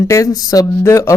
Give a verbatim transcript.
sentence શબ્દ